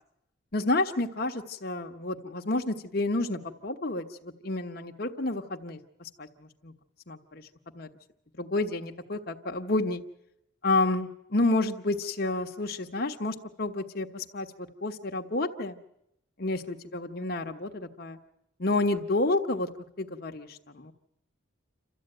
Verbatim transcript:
Но знаешь, мне кажется, вот, возможно, тебе и нужно попробовать вот именно не только на выходных поспать, потому что, ну, как ты сама говоришь, выходной- это всё-таки другой день, не такой, как, э, будний. Ам, ну, может быть, э, слушай, знаешь, может, попробовать тебе поспать вот после работы, ну, если у тебя вот дневная работа такая, но не долго, вот как ты говоришь, там